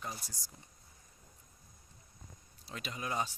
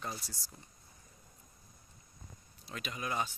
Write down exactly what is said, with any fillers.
কালচিস্কো ওইটা হলো রাস্তা।